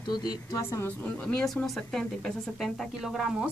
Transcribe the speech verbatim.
tú, tú hacemos, un, mides unos setenta y pesas setenta kilogramos,